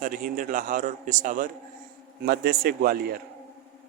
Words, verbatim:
सरहिंद, लाहौर और पेशावर, मध्य से ग्वालियर।